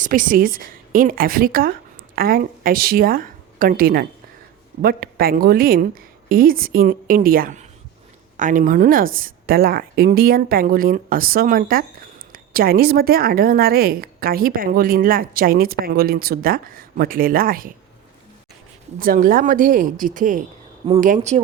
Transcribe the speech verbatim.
species in Africa and Asia continent, but pangolin is in India. आणि म्हणूनच त्याला Indian pangolin असं म्हणतात. चायनीजमध्ये आढळणारे काही पँगोलिनला चायनीज पँगोलिनसुद्धा म्हटलेलं आहे. जंगलामध्ये जिथे मुंग्यांचे